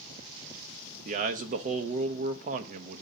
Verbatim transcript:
The eyes of the whole world were upon him when